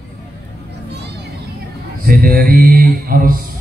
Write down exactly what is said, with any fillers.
Sedari arus